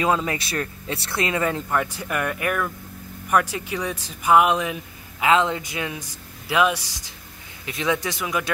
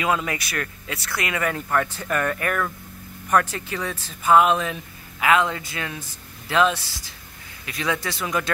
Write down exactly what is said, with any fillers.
You want to make sure it's clean of any part uh, air particulates, pollen, allergens, dust. If you let this one go dirty,